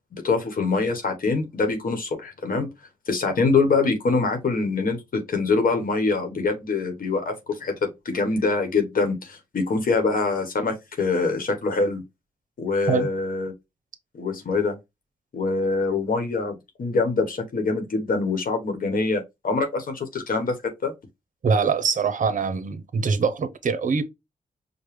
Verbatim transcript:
بتقفوا في المية ساعتين، ده بيكون الصبح تمام. في الساعتين دول بقى بيكونوا معاكم ان انتوا تنزلوا بقى المية بجد، بيوقفكم في حتت جامدة جدا، بيكون فيها بقى سمك آه، شكله حلو و... حلو. واسمه ايه ده، و... ومية بتكون جامدة بشكل جامد جدا، وشعاب مرجانية. عمرك اصلا شفت الكلام ده في حتة؟ لا لا، الصراحة أنا ما كنتش بخرج كتير قوي.